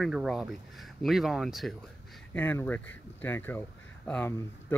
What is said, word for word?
to Robbie, Levon too, and Rick Danko. Um,